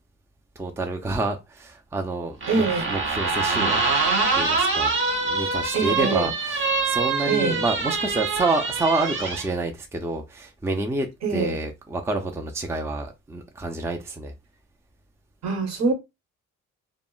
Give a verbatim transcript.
トータルがあの目標摂取量って言いますかに達していれば、そんなに、まあもしかしたら差は、差はあるかもしれないですけど、目に見えて分かるほどの違いは感じないですね。ああ、そう